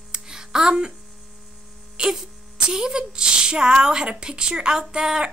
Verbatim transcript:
Um, if David Chow had a picture out there